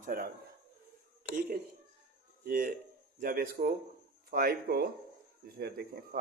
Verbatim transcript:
Answer आ गया। ठीक है जी, ये जब इसको फाइव को फिर देखें